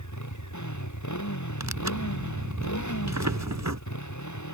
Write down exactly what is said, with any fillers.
(no speech)